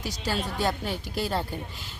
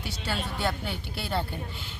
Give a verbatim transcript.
খ্রিস্টান যদি আপনি এটিকেই রাখেন,